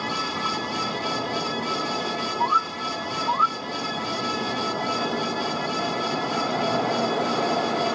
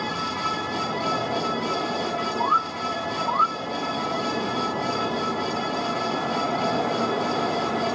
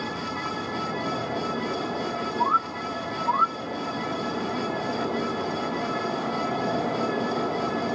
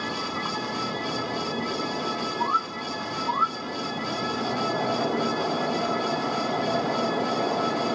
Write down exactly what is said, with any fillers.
(no speech)